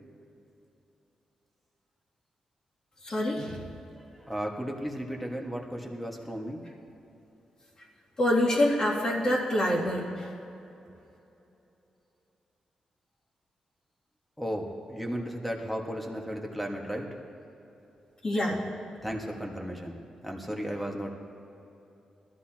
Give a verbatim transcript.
Sorry? Uh, could you please repeat again what question you asked from me? Pollution affect the climate. Oh, you mean to say that how pollution affects the climate, right? Yeah. Thanks for confirmation. I'm sorry I was not